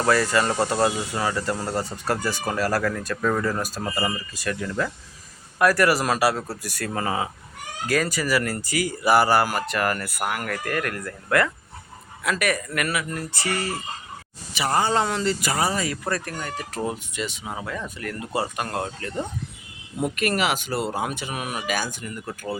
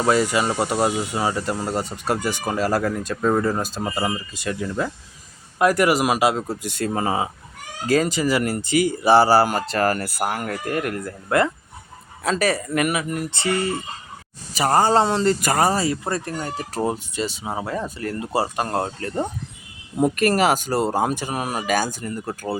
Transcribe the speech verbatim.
Bye channel కొత్తగా చూస్తున్నట్టయితే ముందుగా సబ్స్క్రైబ్ చేసుకోండి. అలాగే నేను చెప్పే వీడియో వస్తే మాత్రం అందరికీ షేర్ చేయండి బాయ్. అయితే ఈరోజు మన టాపిక్ వచ్చేసి మన గేమ్ చేంజర్ నుంచి రారా మచ్చా అనే సాంగ్ అయితే రిలీజ్ అయింది బాయ్. అంటే నిన్నటి నుంచి చాలామంది చాలా విపరీతంగా అయితే ట్రోల్స్ చేస్తున్నారు భయ. అసలు ఎందుకు అర్థం కావట్లేదు. ముఖ్యంగా అసలు రామ్ చరణ్ అన్న డ్యాన్స్ని ఎందుకు ట్రోల్